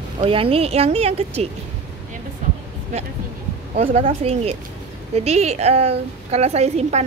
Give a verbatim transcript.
Oh, yang ni, yang ni yang kecil. Yang besar. Sebatang seringgit. Oh, sebatang seringgit. Jadi uh, kalau saya simpan